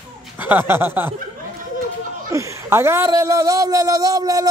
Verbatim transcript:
Agárrelo, doble, lo doble, lo